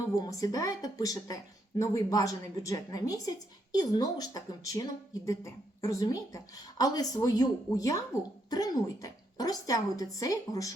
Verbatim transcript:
новому сідаєте, пишете новий бажаний бюджет на місяць і знову ж таким чином йдете. Розумієте? Але свою уяву тренуйте, розтягуйте цей грошовий